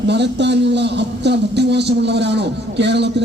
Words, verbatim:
നടത്താനുള്ള അത്ര ബുദ്ധിമോശമുള്ളവരാണോ കേരളത്തിൽ?